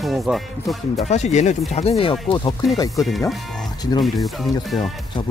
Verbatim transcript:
상어가 있었습니다. 사실 얘는 좀 작은 애였고 더 큰 애가 있거든요. 와, 지느러미도 이렇게 생겼어요. 자,